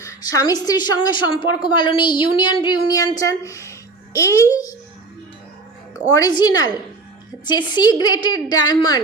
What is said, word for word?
স্বামী স্ত্রীর সঙ্গে সম্পর্ক ভালো নেই, ইউনিয়ন রিউনিয়ন চান। এই অরিজিনাল যে সি গ্রেডের ডায়মন্ড